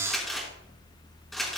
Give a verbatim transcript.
(no speech)